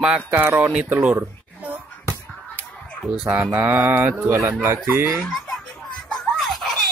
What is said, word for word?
makaroni telur. Terus sana jualan lagi.